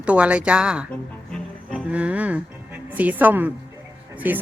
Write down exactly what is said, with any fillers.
ตัวอะไรจ้าอืมสีส้มสี